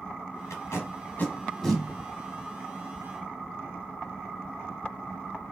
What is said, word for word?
(no speech)